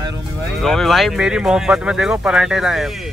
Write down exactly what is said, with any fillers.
रोमी भाई रोमी भाई मेरी मोहब्बत में देखो पराठे लाए।